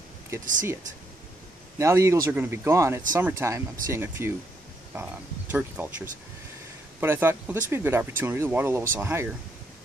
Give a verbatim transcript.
get to see it. Now the eagles are going to be gone. It's summertime. I'm seeing a few um, turkey vultures. But I thought, well, this would be a good opportunity. The water level's so higher.